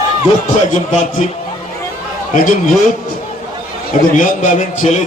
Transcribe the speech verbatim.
দক্ষ একজন প্রার্থী, একজন ইউথ, একজন ইয়াং ভাইব্রেন্ট ছেলে।